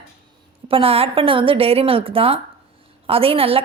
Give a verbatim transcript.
இப்போ நான் ஆட் பண்ண வந்து டெய்ரி மில்க் தான். அதையும் நல்லா